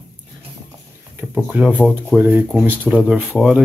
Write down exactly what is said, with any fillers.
Daqui a pouco eu já volto com ele aí com o misturador fora